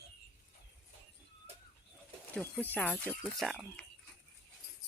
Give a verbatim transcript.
จุกผู้สาวจุกผู้สาว